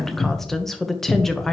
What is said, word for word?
constants with a tinge of